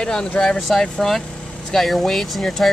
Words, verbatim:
On the driver's side front, it's got your weights and your tire